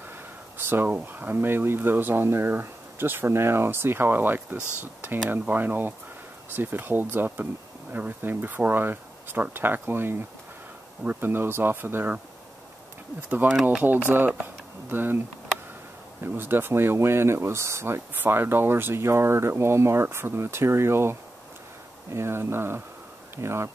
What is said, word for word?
So I may leave those on there just for now and see how I like this tan vinyl, see if it holds up and everything before I start tackling ripping those off of there. If the vinyl holds up, then it was definitely a win. It was like five dollars a yard at Walmart for the material, and uh, you know,